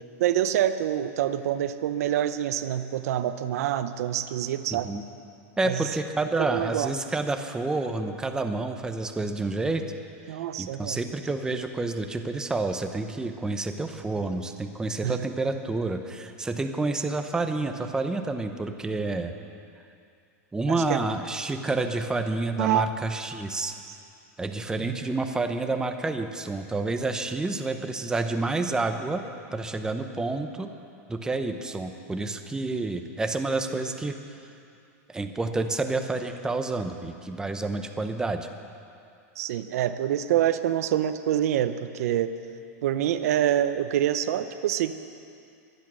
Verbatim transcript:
Daí deu certo, o tal do pão daí ficou melhorzinho, assim, não botou uma batumada, tão esquisito, sabe? Uhum. É, porque cada, às vezes cada forno, cada mão faz as coisas de um jeito. Nossa, então, é sempre que eu vejo coisas do tipo, eles falam, você tem que conhecer teu forno, você tem que conhecer tua temperatura, você tem que conhecer tua farinha, tua farinha também, porque uma é... xícara de farinha da marca X é diferente de uma farinha da marca Y. Talvez a X vai precisar de mais água para chegar no ponto do que a Y. Por isso que essa é uma das coisas que é importante saber a farinha que está usando e que vai usar uma de qualidade. Sim, é por isso que eu acho que eu não sou muito cozinheiro, porque por mim é, eu queria só, tipo assim,